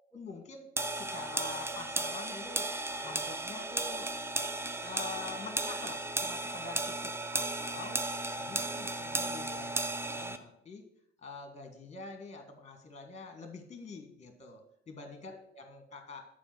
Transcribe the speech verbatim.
Pun mungkin secara pasaran ini harganya tuh eee, menengah lah, cuma sekedar cukup atau mungkin tapi, eee, gajinya ini atau penghasilannya lebih tinggi gitu dibandingkan yang Kakak